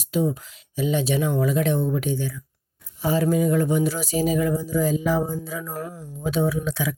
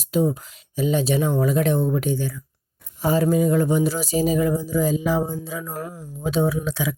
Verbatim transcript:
ಅಷ್ಟು ಎಲ್ಲ ಜನ ಒಳಗಡೆ ಹೋಗ್ಬಿಟ್ಟಿದ್ದಾರೆ. ಆರ್ಮಿಗಳು ಬಂದರು, ಸೇನೆಗಳು ಬಂದರು, ಎಲ್ಲ ಬಂದ್ರೂ ಹೋದವ್ರನ್ನ ತರಕ್ಕೆ